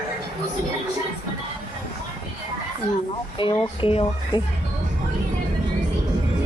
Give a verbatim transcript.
Hmm, okey okey okey.